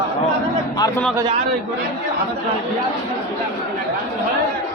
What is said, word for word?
আর তোমাকে আর ওই করে